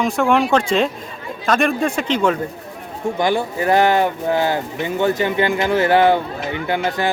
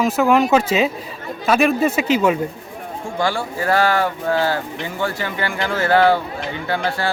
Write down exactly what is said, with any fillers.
অংশগ্রহণ করছে তাদের উদ্দেশ্যে কি বলবে? খুব ভালো, এরা বেঙ্গল চ্যাম্পিয়ন কেন, এরা ইন্টারন্যাশনাল